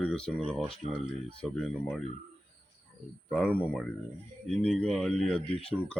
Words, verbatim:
ಸಂಘದ ಹಾಸ್ಟೆಲ್ನಲ್ಲಿ ಸಭೆಯನ್ನು ಮಾಡಿ ಪ್ರಾರಂಭ ಮಾಡಿದೆ. ಇನ್ನೀಗ ಅಲ್ಲಿ ಅಧ್ಯಕ್ಷರು